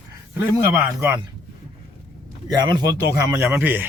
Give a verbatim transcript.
เลยเมื่อบานก่อนอย่ามันฝนตกหามันอย่ามันพี่